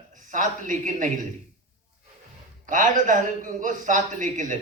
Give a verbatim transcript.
सात लेके नहीं लड़ी, कार्ड धारकों को सात लेके लड़ी।